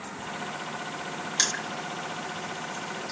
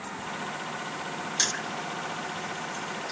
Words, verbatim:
(no speech)